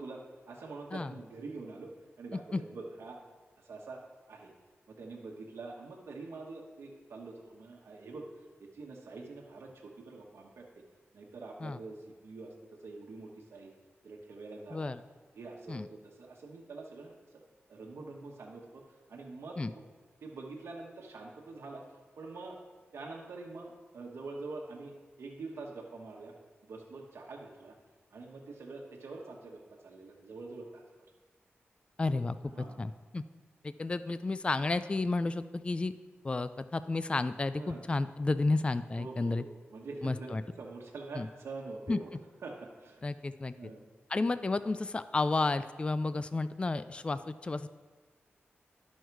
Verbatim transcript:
तुला असं म्हणून त्याला हां. घरी घेऊन आलो आणि दाखवलं, "हे बघ हा असा-असा आहे." मग त्याने बघितला. मग तरी माझं ते चाललंच होतं. मग हे बघ याची ना साईज आहे ना फारच छोटी बरं का, कॉम्पॅक्ट आहे. नाहीतर आपलं हां. जे सी-पी-यू असतं त्याचं एवढी मोठी साईज, त्याला ठेवायला जागा, बरं. हे असं हं. होतं तसं. असं मी त्याला सगळं असं रंगवून-रंगवून सांगत होतो आणि मग हं. ते बघितल्यानंतर शांत तर झाला. पण मग त्यानंतरही मग अ, जवळ-जवळ आम्ही एक दीड तास गप्पा मारल्या, बसलो, चहा घेतला आणि मग ते सगळं त्याच्यावरच आमच्या गप्पा चाललेल्या जवळ-जवळ तासभर. अरे वाह! खूपच छान. हां. हं. एकंदरीत म्हणजे तुम्ही सांगण्याची म्हणू शकतो, की जी अ, कथा तुम्ही सांगताय ती खूप छान हां. पद्धतीने सांगताय हो, हो, एकंदरीत. हो. म्हणजे मस्त वाटलं. समोरच्याला हं. सहन होतो मग. नक्कीच, नक्कीच. हं. आणि मग तेव्हा तुमचा असा आवाज किंवा मग असं म्हणतात ना श्वासोच्छवास